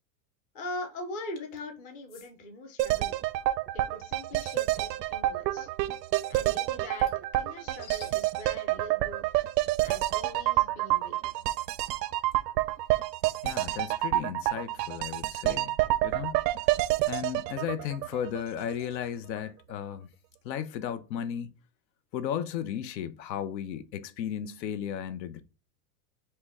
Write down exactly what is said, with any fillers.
Uh, a world without money wouldn't remove struggle. It would simply shift it inwards. And maybe that inner struggle is where real growth has always been waiting. Yeah, that's pretty insightful, I would say. You know, and as I think further, I realize that uh, life without money would also reshape how we experience failure and regret.